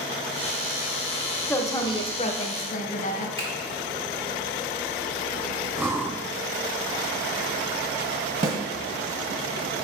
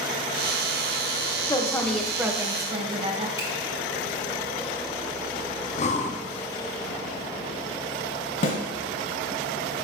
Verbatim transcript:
Don't tell me it's broken, exclaimed Rebecca.